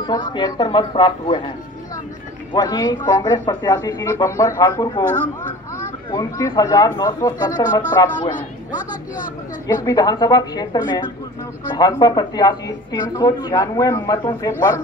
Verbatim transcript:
सौ छिहत्तर मत प्राप्त हुए हैं। वहीं कांग्रेस प्रत्याशी श्री बम्बर ठाकुर को उनतीस हजार नौ सौ सत्तर मत प्राप्त हुए हैं। इस विधानसभा क्षेत्र में भाजपा प्रत्याशी तीन सौ छियानवे मतों से बढ़